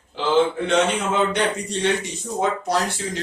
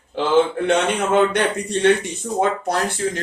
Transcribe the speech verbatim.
uh, learning about the epithelial tissue, what points you need